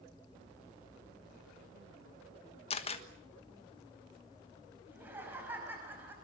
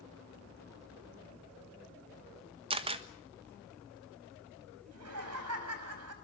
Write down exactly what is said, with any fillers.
(no speech)